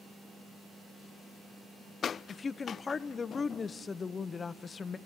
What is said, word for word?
If you can pardon the rudeness, said the wounded officer,